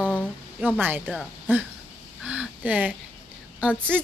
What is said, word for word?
哦，又买的，对，呃，之